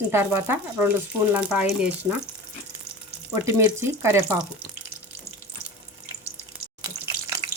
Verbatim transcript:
తర్వాత రెండు స్పూన్లంత ఆయిల్ వేసిన, ఒట్టిమిర్చి, కరివేపాకు.